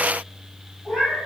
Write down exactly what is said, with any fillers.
(no speech)